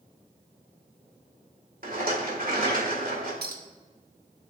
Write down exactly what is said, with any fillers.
(no speech)